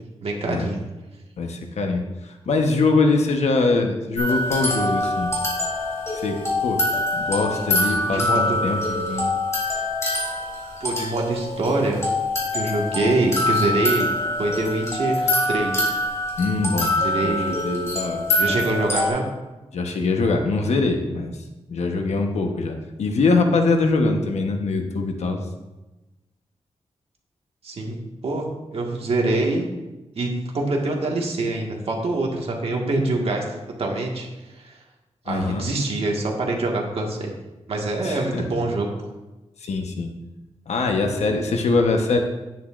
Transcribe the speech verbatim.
Bem carinho. Vai ser carinho. Mas jogo ali, você já você jogou qual jogo, assim? Você, pô, gosta ali, passa muito tempo jogando. Pô, de modo história, que eu joguei, que eu zerei, foi The Witcher três. Hum, bom. Zerei. Já, já chegou a jogar já? Já cheguei a jogar. Não zerei, mas já joguei um pouco já. E vi a rapaziada jogando também, né? No YouTube e tal. Sim. Pô, eu zerei e completei um D L C ainda. Faltou outro, só que aí eu perdi o gás totalmente. Aí Ah, desisti, aí só parei de jogar porque eu cansei. Mas é, é muito bom o jogo, pô. sim, sim. Ah, e a série? Você chegou a ver a série?